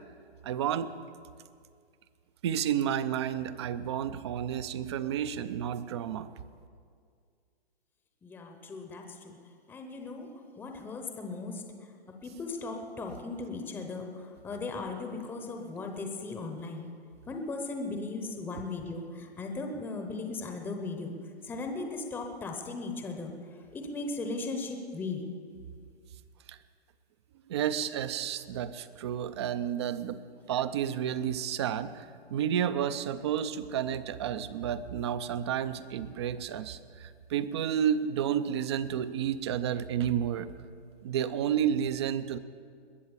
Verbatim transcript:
I want peace in my mind. I want honest information, not drama. Yeah, true, that's true. And you know what hurts the most? Uh, people stop talking to each other. Uh, they argue because of what they see online. One person believes one video, another uh, believes another video. Suddenly they stop trusting each other. It makes relationship weak. Yes, yes, that's true. And that the part is really sad. Media was supposed to connect us, but now sometimes it breaks us. People don't listen to each other anymore. They only listen to